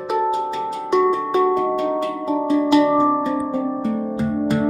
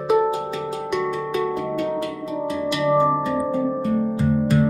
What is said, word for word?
(no speech)